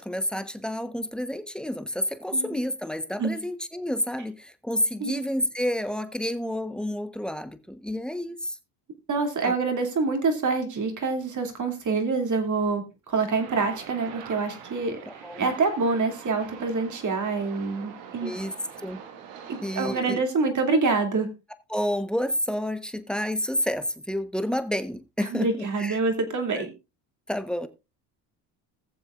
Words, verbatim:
Começar a te dar alguns presentinhos, não precisa ser consumista, mas dá Hum. presentinho, sabe. Conseguir vencer, "Ó, criei um o um outro hábito", e é isso. Nossa, eu A agradeço muito as suas dicas e seus conselhos, eu vou colocar em prática, né, porque eu acho que Tá é bom. até bom, né, se autopresentear e e Isso. então eu E e agradeço muito, obrigado. Tá bom, boa sorte, tá, e sucesso, viu. Durma bem. Obrigada, você também. Tá bom.